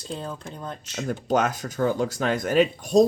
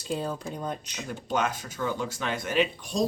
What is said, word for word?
scale, pretty much. And the blaster turret looks nice, and it holds